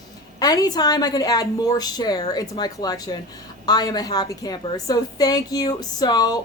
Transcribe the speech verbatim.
Anytime I can add more Cher into my collection, I am a happy camper. So thank you so